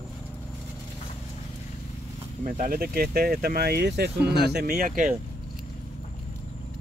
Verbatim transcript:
Comentarles de que este, este maíz es una uh-huh. semilla que